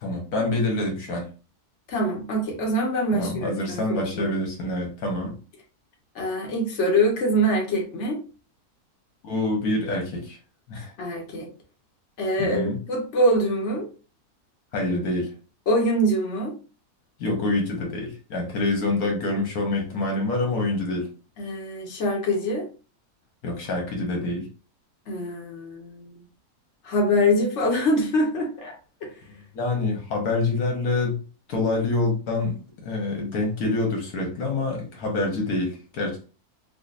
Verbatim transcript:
Tamam. Ben belirledim şu an. Tamam, okey. O zaman ben Tamam. başlıyorum Hazırsan hazır olduğumda. başlayabilirsin. Evet. Tamam. Ee, ilk soru kız mı erkek mi? Bu bir erkek. Erkek. Hı Ee, hı. Futbolcu mu? Hayır değil. Oyuncu mu? Yok, oyuncu da değil. Yani televizyonda görmüş olma ihtimalim var ama oyuncu değil. Ee, şarkıcı? Yok, şarkıcı da değil. Ee, haberci falan mı? Yani habercilerle dolaylı yoldan e, denk geliyordur sürekli ama haberci değil. Ger